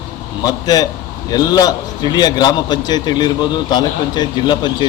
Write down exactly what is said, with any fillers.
ಮತ್ತು ಎಲ್ಲ ಸ್ಥಳೀಯ ಗ್ರಾಮ ಪಂಚಾಯತಿಗಳಿರ್ಬೋದು, ತಾಲೂಕ್ ಪಂಚಾಯತ್, ಜಿಲ್ಲಾ ಪಂಚಾಯತ್